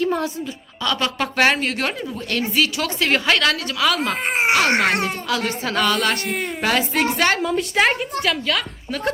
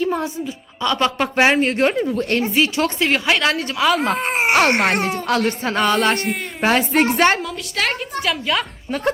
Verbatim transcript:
ağzını dur. Aa bak bak vermiyor, gördün mü? Bu emziği çok seviyor. Hayır anneciğim alma. Alma anneciğim, alırsan ağlar şimdi. Ben size güzel mamişler getireceğim ya. Ne kadar